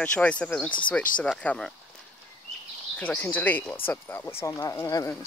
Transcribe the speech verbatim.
No choice other than to switch to that camera because I can delete what's up that what's on that at the moment.